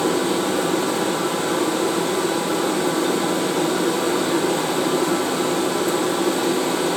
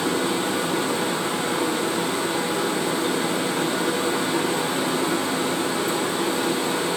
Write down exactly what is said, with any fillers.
(no speech)